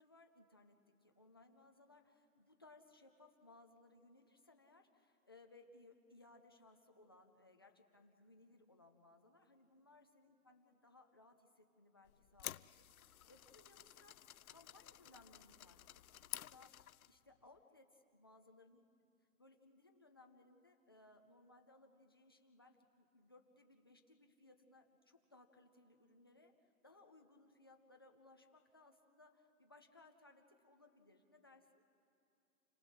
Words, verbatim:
var, internetteki online mağazalar. Bu tarz şeffaf mağazalara yönelirsen eğer e, ve iade şansı olan, e, gerçekten güvenilir olan mağazalar, hani bunlar senin kendini daha rahat hissetmeni belki sağlıyor. Ve bunun yanında kampanya düzenlemesi var. Ya da işte outlet mağazalarının böyle indirim dönemlerinde e, normalde alabileceğin şeyin belki dörtte bir, beşte bir fiyatına çok daha kaliteli ürünlere daha uygun fiyatlara ulaşmak da aslında bir başka alternatif olabilir. Ne dersin?